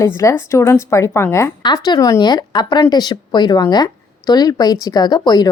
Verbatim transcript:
காலேஜில் ஸ்டூடெண்ட்ஸ் படிப்பாங்க. After one year apprenticeship போயிடுவாங்க, தொழில் பயிற்சிக்காக போயிடுவாங்க.